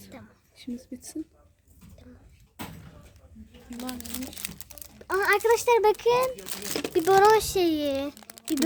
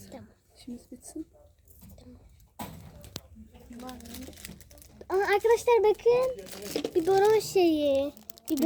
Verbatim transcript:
Tamam. İşimiz bitsin. Tamam. Aa, arkadaşlar bakın. Bir balon şeyi.